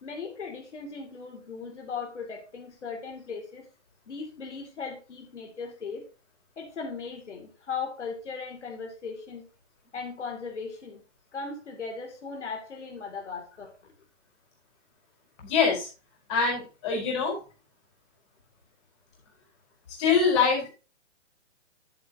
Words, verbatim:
Many traditions include rules about protecting certain places. These beliefs help keep nature safe. It's amazing how culture and conversation and conservation comes together so naturally in Madagascar. Yes, and uh, you know, still life